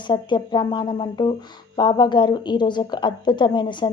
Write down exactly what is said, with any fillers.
సత్య ప్రమాణం అంటూ బాబాగారు ఈరోజు ఒక అద్భుతమైన